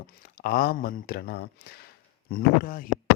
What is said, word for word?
ಆ ಮಂತ್ರನ ನೂರ ಇಪ್ಪತ್ತು